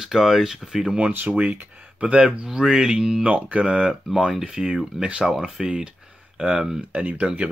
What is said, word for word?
guys. You can feed them once a week, but they're really not gonna mind if you miss out on a feed um, and you don't give